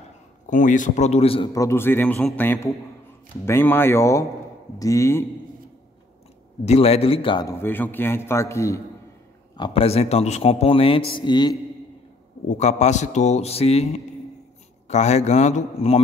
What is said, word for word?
Com isso, produz, produziremos um tempo bem maior de, de L E D ligado. Vejam que a gente está aqui apresentando os componentes e o capacitor se carregando no momento